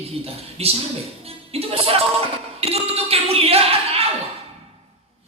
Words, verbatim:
kita disembelih. Itu besar orang. Itu itu kemuliaan Allah.